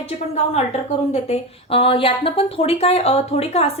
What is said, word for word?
ची पण गाऊन अल्टर करून देते. यातनं पण थोडी काय थोडी का असेल